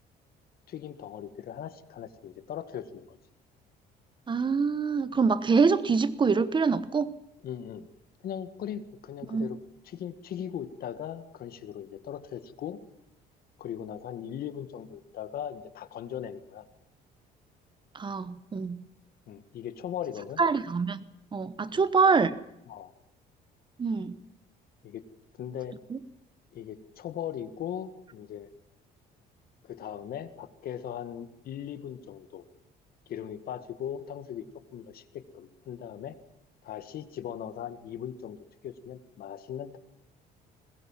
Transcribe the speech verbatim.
튀김 덩어리들을 하나씩 하나씩 이제 떨어뜨려 주는 거지. 아, 그럼 막 계속 뒤집고 이럴 필요는 없고? 응, 응. 그냥 끓이, 그냥 그대로 음. 튀기, 튀기고 있다가 그런 식으로 이제 떨어뜨려 주고, 그리고 나서 한 일, 이 분 정도 있다가 이제 다 건져내는 거야. 아, 응. 응, 이게 초벌이거든? 색깔이 나면, 어, 아, 초벌. 어, 응. 이게, 근데 그리고? 이게 초벌이고, 이제 그 다음에 밖에서 한 일, 이 분 정도 기름이 빠지고 탕수육이 조금 더 식게끔 한 다음에 다시 집어넣어서 한 이 분 정도 튀겨주면 맛있는